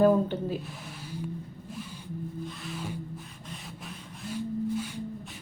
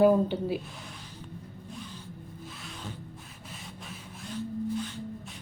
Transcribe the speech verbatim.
ఉంటుంది.